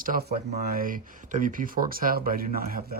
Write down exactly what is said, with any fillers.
stuff like my W P forks have, but I do not have that.